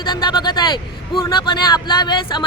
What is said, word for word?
धंदा बघत आहे पूर्णपणे आपला वेळ